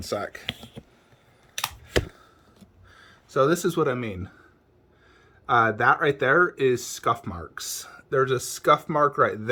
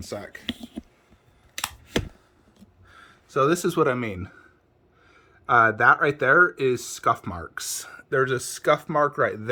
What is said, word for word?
Sec. So this is what I mean. Uh, that right there is scuff marks. There's a scuff mark right there.